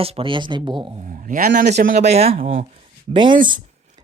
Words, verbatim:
Parehas na ibuho. Oh. Yan na na siya mga bay ha. Oh. Benz